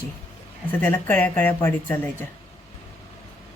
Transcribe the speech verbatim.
असं त्याला कळ्या कळ्या पाडीत चालायच्या.